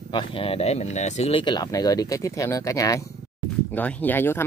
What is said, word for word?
Rồi để mình xử lý cái lọt này rồi đi cái tiếp theo nữa cả nhà ơi. Rồi dài vô thăm